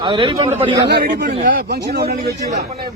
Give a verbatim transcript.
அது ரெடி பண்ணி படிக்க ரெடி பண்ணுங்க ஃபங்க்ஷன் ஒண்ணு வச்சுக்கலாம்.